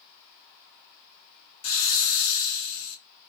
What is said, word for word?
(no speech)